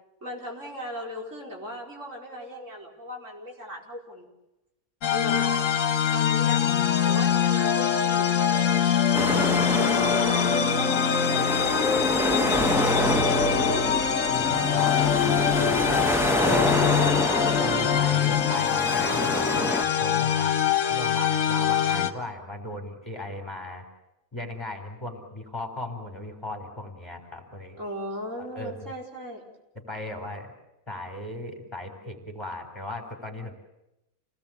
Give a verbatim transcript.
มันทำให้งานเราเร็วขึ้นแต่ว่าพี่ว่ามันไม่มาแย่งงานหรอกเพราะว่ามันไม่ฉลาดเท่าคนโดน เอ ไอ มาแยกง่ายๆในพวกวิเคราะห์ข้อมูลและวิเคราะห์อะไรพวกนี้ครับก็เลยอ๋อเออใช่ใช่จะไปแบบว่าสายสายเทคดีกว่าแต่ว่าตอนนี้